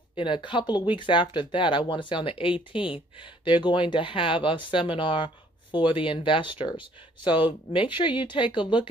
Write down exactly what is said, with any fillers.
in a couple of weeks after that, I want to say on the eighteenth, they're going to have a seminar for the investors. So make sure you take a look